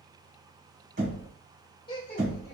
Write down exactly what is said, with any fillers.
(no speech)